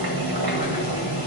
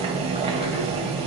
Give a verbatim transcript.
(no speech)